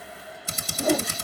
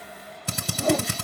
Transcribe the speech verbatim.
(no speech)